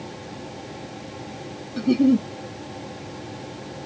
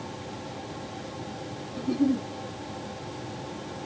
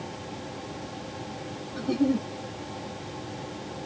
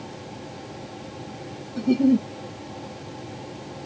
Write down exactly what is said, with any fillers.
(no speech)